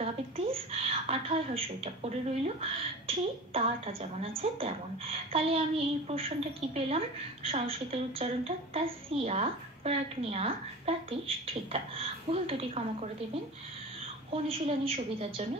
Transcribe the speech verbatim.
হবে তিস, আঠায় হস্যইটা পড়ে রইল, ঠিক তাটা যেমন আছে তেমন। তাহলে আমি এই প্রশ্নটা কি পেলাম? সংস্কৃতের উচ্চারণটা তাসিয়া প্রজ্ঞা প্রতিষ্ঠিতা। ভুল দুটি ক্ষমা করে দেবেন। অনুশীলনী সুবিধার জন্য